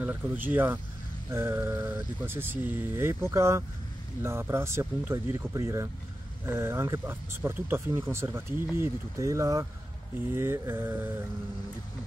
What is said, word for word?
Nell'archeologia eh, di qualsiasi epoca la prassi appunto è di ricoprire, eh, anche, soprattutto a fini conservativi, di tutela e eh, di